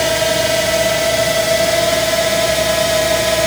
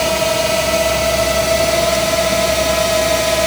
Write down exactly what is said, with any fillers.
(no speech)